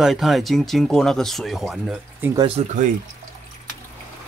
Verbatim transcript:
在它已经经过那个水环了，应该是可以